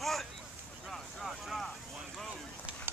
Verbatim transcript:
Drop, drop, drop. One load.